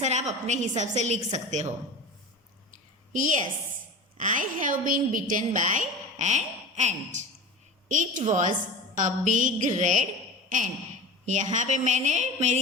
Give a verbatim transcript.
Sir आप अपने हिसाब से लिख सकते हो। Yes, I have been bitten bye an ant. It was a big red एंट। यहाँ पे मैंने मेरी